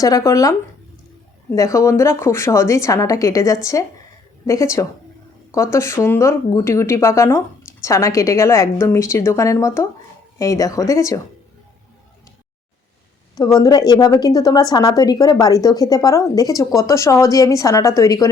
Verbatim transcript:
নাড়াচাড়া করলাম। দেখো বন্ধুরা, খুব সহজেই ছানাটা কেটে যাচ্ছে। দেখেছো কত সুন্দর গুটি গুটি পাকানো ছানা কেটে গেল, একদম মিষ্টির দোকানের মতো। এই দেখো, দেখেছো? তো বন্ধুরা, এভাবে কিন্তু তোমরা ছানা তৈরি করে বাড়িতেও খেতে পারো। দেখেছো কত সহজেই আমি ছানাটা তৈরি করে